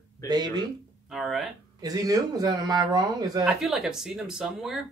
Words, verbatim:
Baby. All right. Is he new? Is that, am I wrong? Is that? I feel like I've seen him somewhere.